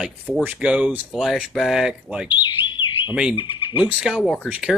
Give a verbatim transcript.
like Force Ghost, Flashback, like, I mean, Luke Skywalker's character